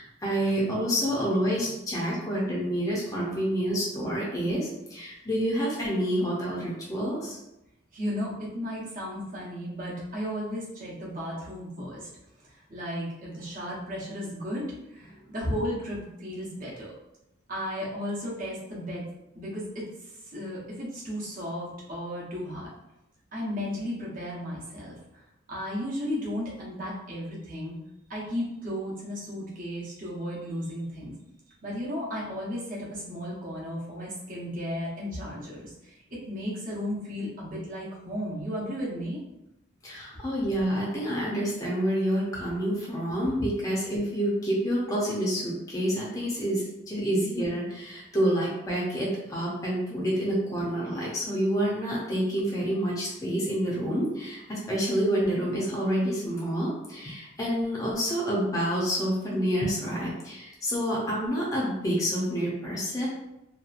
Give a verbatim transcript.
I also always check where the nearest convenience store is. Do you have any hotel rituals? You know, it might sound funny, but I always check the bathroom first. Like, if the shower pressure is good, the whole trip feels better. I also test the bed because it's uh, if it's too soft or too hard, I mentally prepare myself. I usually don't unpack everything. I keep clothes in a suitcase to avoid losing things. But you know, I always set up a small corner for my skincare and chargers. It makes a room feel a bit like home. You agree with me? Oh, yeah, I think I understand where you're coming from because if you keep your clothes in the suitcase, I think it's eas- just easier to like pack it up and put it in a corner, like so you are not taking very much space in the room, especially when the room is already small. And also about souvenirs, right? So I'm not a big souvenir person.